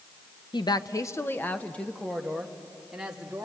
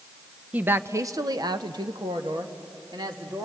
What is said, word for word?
He backed hastily out into the corridor, and as the door